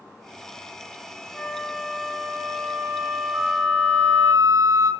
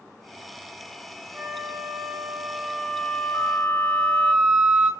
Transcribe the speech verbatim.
(no speech)